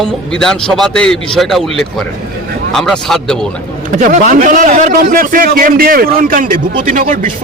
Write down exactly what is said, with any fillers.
বিধানসভাতে এই বিষয়টা উল্লেখ করেন, আমরা সাথ দেবো না। আচ্ছা, বানতলা লেদার কমপ্লেক্সে কেএমডিএ কাণ্ডে ভূপতিনগর